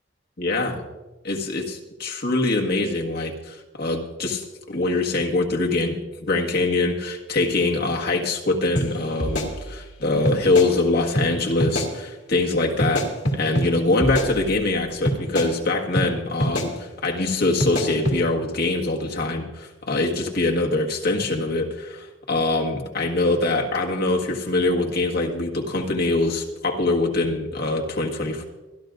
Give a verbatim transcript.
Yeah, it's it's truly amazing. Like, uh, just what you're saying, going through the Gan- Grand Canyon, taking uh, hikes within um, the hills of Los Angeles, things like that. And you know, going back to the gaming aspect, because back then, um, I used to associate V R with games all the time. Uh, it'd just be another extension of it. Um, I know that I don't know if you're familiar with games like Lethal Company. It was popular within uh, twenty twenty.